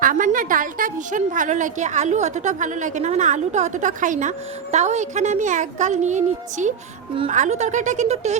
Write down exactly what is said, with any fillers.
আমার না ডালটা ভীষণ ভালো লাগে, আলু অতটা ভালো লাগে না, মানে আলুটা অতটা খাই না, তাও এখানে আমি এক গাল নিয়ে নিচ্ছি। আলু তরকারিটা কিন্তু টেস্ট